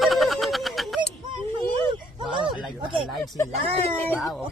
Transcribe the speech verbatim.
Wow, I like, okay. I like, live. Wow.